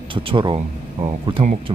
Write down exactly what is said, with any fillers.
저처럼 어, 골탕 먹지